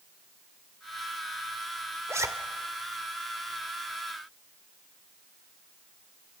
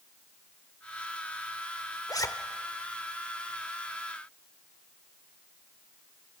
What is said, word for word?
(no speech)